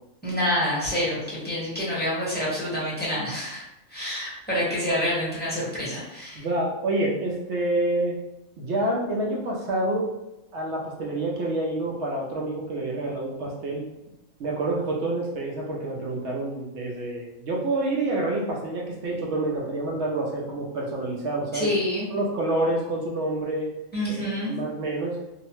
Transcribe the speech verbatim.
Nada, cero, que piense que no le vamos a hacer absolutamente nada para que sea realmente una sorpresa. Va, oye, este, ya el año pasado a la pastelería que había ido para otro amigo que le había regalado un pastel, me acuerdo que fue toda una experiencia porque me preguntaron desde, yo puedo ir y agarrar el pastel ya que esté hecho, pero me encantaría mandarlo a hacer como personalizado, ¿sabes? Con Sí. los colores, con su nombre, eh, Ujú. más o menos.